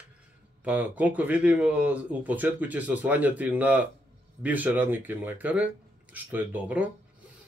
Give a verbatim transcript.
Pa koliko vidim, u početku će se oslanjati na bivše radnike mlekare, što je dobro.